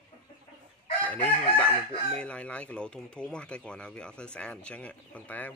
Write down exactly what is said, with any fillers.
อันนี้ดักมันพวกเมลายไล่กับโหลทุ่มทุ่มแต่ก่อนนะเวียเอาเธอแสนจังอ่ะคนแต่